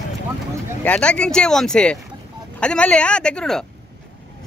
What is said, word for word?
Attacking చేయి వంశీ, అది మళ్ళీ దగ్గరుడు.